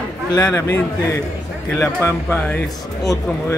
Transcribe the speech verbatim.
Claramente que La Pampa es otro modelo.